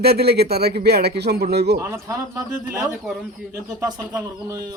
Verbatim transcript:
দে দিলে কি তারা কি বিয়াটা কি সম্পূর্ণ হইব?